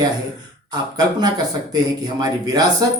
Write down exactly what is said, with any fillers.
है। आप कल्पना कर सकते हैं कि हमारी विरासत